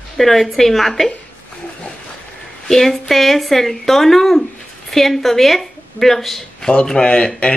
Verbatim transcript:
de lo de Stay Matte. Y este es el tono ciento diez Blush. Otro es